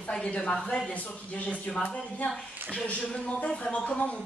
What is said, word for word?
saga de Marvel, bien sûr qui dit Gestio Marvel, eh bien, je, je me demandais vraiment comment mon